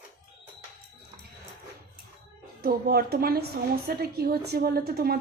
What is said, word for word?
তো বর্তমানে সমস্যাটা কি হচ্ছে বলো তো তোমাদের?